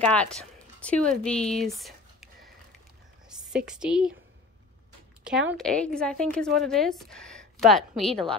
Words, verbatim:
got two of these sixty count eggs, I think is what it is. But we eat a lot